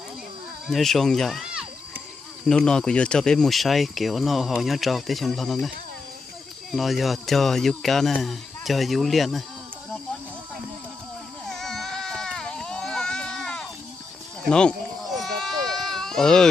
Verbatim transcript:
nhớ rong dạ nấu nồi của giờ cho bé mùa say kiểu nó họ nhớ trâu tới trong lòng này nó giờ chờ du cá nè chờ du liền nè nông ơi